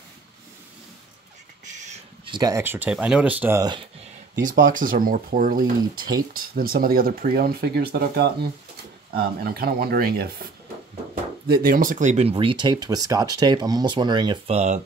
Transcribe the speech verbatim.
She's got extra tape. I noticed uh, these boxes are more poorly taped than some of the other pre-owned figures that I've gotten. Um, and I'm kind of wondering if... They, they almost like they've been retaped with Scotch tape. I'm almost wondering if uh,